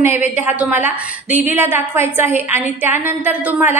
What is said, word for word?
नैवेद्य हा तुम्हाला देवीला दाखवायचा आहे आणि त्यानंतर तुम्हाला